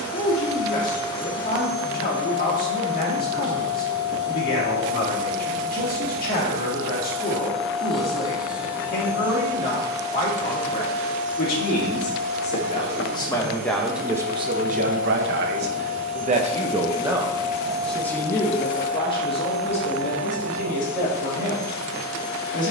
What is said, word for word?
Oh, yes, I'm telling you about some of Nanny's cousins, began Old Mother Nature, just as Chatterer, that squirrel, who was late, came hurrying up quite on the ground. Which means, said Dowdy, smiling down into Miss Priscilla's young bright eyes, that you don't know. Since he knew that the flash was almost a discontinuous death for him.